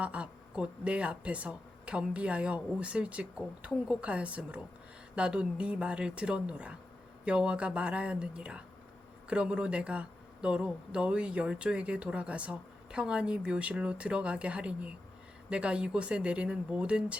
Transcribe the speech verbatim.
앞 곧 내 앞에서 겸비하여 옷을 찢고 통곡하였으므로 나도 네 말을 들었노라. 여호와가 말하였느니라. 그러므로 내가 너로 너의 열조에게 돌아가서 평안히 묘실로 들어가게 하리니 내가 이곳에 내리는 모든